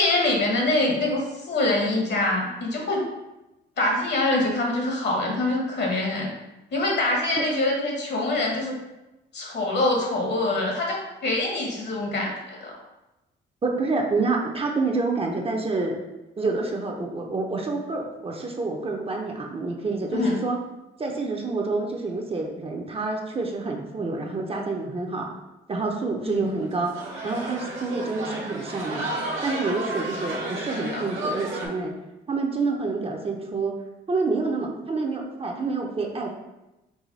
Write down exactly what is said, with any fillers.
电影里面的那那个富人一家，你就会打心眼里觉得他们就是好人，他们就是可怜人。你会打心眼里觉得那些穷人就是丑陋丑恶的，他就给你是这种感觉的。不不是你要他给你这种感觉，但是有的时候我我我我是我个我是说我个人观点啊，你可以理解，就是说在现实生活中，就是有些人他确实很富有，然后家境也很好，然后素质又很高，然后他他内中是很善良，但是有一些就是不是很富有的穷人，他们真的会能表现出他们没有那么他们没有爱，他没有被爱